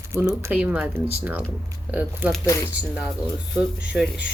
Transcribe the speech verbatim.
Bunu kayınvalidemin için aldım. Kulakları için daha doğrusu. Şöyle